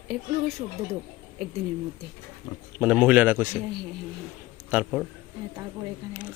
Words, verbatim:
এক লোক শব্দ দাও একদিনের মধ্যে, মানে মহিলারা কইছে। হ্যাঁ হ্যাঁ হ্যাঁ। তারপর হ্যাঁ তারপর এখানে